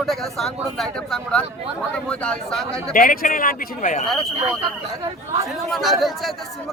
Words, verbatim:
ఉంటాయి కదా సాంగ్ కూడా ఉంది ఐటమ్ సాంగ్ కూడా మొత్తం సాంగ్ అయితే డైరెక్షన్ ఎలా అనిపించింది భయ్యా? డైరెక్షన్ బాగుంది సినిమా నాకు తెలిసి అయితే సినిమా